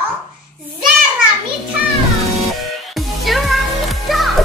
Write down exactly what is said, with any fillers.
Zeramita!